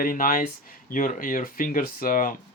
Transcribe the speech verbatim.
very nice. Your your fingers uh,